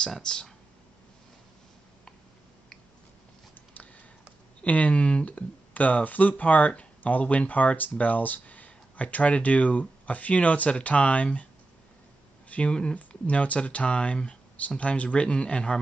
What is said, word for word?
sense. In the flute part, all the wind parts, the bells, I try to do a few notes at a time, a few notes at a time, sometimes written and harmonic.